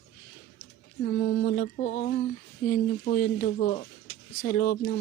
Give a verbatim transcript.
namumula po. Oh. Yan po yung dugo sa loob ng